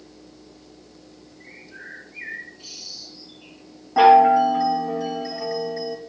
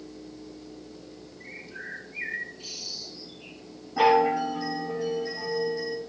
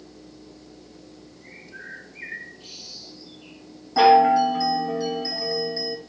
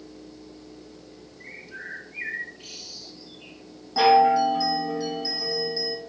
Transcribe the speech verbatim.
(no speech)